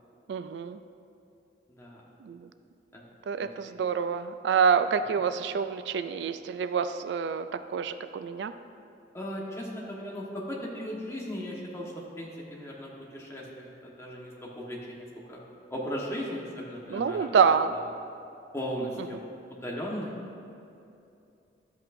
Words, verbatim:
Мгм. Да. Это это здорово. А какие у вас еще увлечения есть? Или у вас, э, такое же, как у меня? Э, честно говоря, ну, в какой-то период жизни я считал, что, в принципе, наверно, путешествия- это даже не столько увлечение, сколько образ жизни, особенно когда, Ну да. работа полностью Мгм. удаленная.